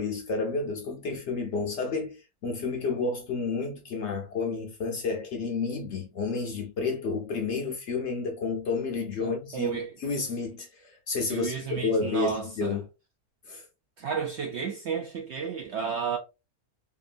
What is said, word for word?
isso, cara. Meu Deus, como tem filme bom. Sabe, um filme que eu gosto muito, que marcou a minha infância, é aquele M I B, Homens de Preto, o primeiro filme ainda com o Tommy Lee Jones e O o Will Will Smith. Não sei se Will você chegou Smith, a ver esse filme. nossa. Cara, eu cheguei sim, eu cheguei. Ah,